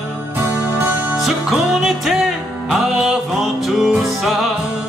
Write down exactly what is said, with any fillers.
ce qu'on était avant tout ça.